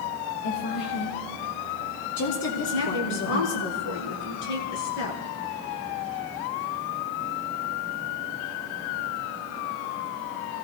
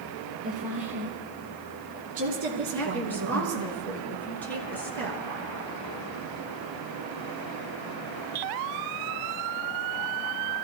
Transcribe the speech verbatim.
Ephraim, just at this point, be responsible for you if you take the step.